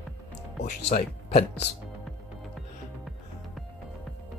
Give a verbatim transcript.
or I should say pence.